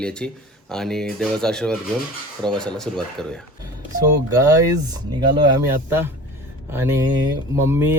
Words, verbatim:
याची आणि देवाचा आशीर्वाद घेऊन प्रवासाला सुरुवात करूया. सो गाईज निघालो आहे आम्ही आत्ता आणि मम्मी